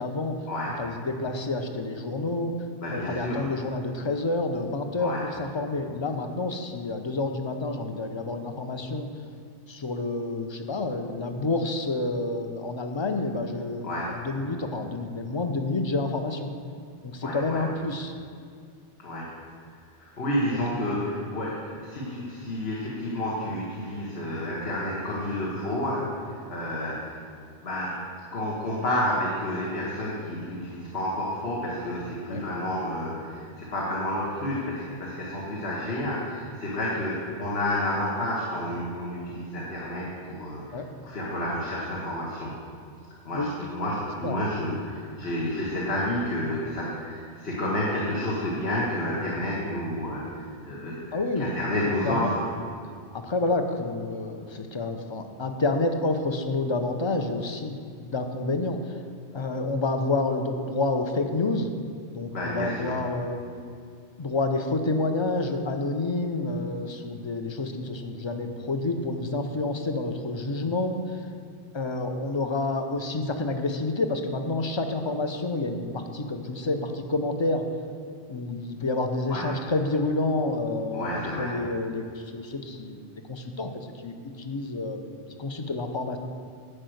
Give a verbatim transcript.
Avant, ouais. il fallait se déplacer, acheter les journaux, bah, il fallait attendre le journal de treize heures, de vingt heures ouais. pour s'informer. Là, maintenant, si à deux heures du matin, j'ai envie d'avoir une information sur le, je sais pas, la bourse euh, en Allemagne, et ben je, ouais. en deux minutes, enfin, deux minutes, même moins de deux minutes, j'ai l'information. Donc c'est ouais, quand même ouais. un plus. Ouais. Oui, disons que ouais, si, tu, si effectivement tu utilises euh, Internet comme il le faut, euh, ben, qu'on compare avec euh, les personnes qui ne l'utilisent pas encore trop parce que c'est plus vraiment, euh, c'est pas vraiment leur truc, parce, parce qu'elles sont plus âgées. Hein. C'est vrai qu'on a un avantage quand on, on utilise Internet pour, euh, ouais. pour faire de la recherche d'informations. Moi, je, moi, je, moi je, j'ai, j'ai cet avis que ça, c'est quand même quelque chose de bien que Internet nous, euh, ah oui, qu'Internet nous offre. Après, voilà, que, c'est enfin, Internet offre son lot d'avantages et aussi d'inconvénients. Euh, on va avoir le droit aux fake news, donc bah, on va avoir euh, droit à des faux témoignages anonymes euh, sur des, des choses qui ne se sont jamais produites pour nous influencer dans notre jugement. Euh, on aura aussi une certaine agressivité parce que maintenant chaque information, il y a une partie, comme tu le sais, une partie commentaire où il peut y avoir des échanges très virulents euh, ouais. entre les, les, ceux qui, les consultants, en fait, ceux qui utilisent, euh, qui consultent l'information.